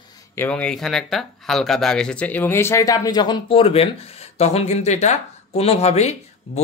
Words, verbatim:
এবং এইখানে একটা হালকা দাগ এসেছে। এবং এই শাড়িটা আপনি যখন পরবেন তখন কিন্তু এটা কোনোভাবেই